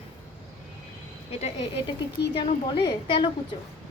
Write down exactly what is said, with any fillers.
এটা এটাকে কি যেন বলে, তেলকুচো।